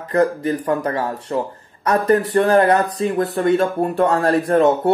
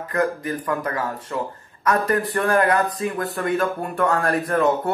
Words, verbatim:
del fantacalcio. Attenzione ragazzi, in questo video appunto analizzerò